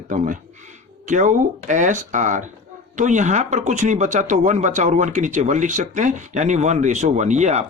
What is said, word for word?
तो मैं Q S R, तो यहाँ पर कुछ नहीं बचा तो वन बचा और वन के नीचे वन लिख सकते हैं, यानी वन रेशो वन। ये आप